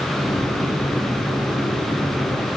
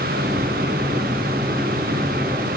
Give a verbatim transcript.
(no speech)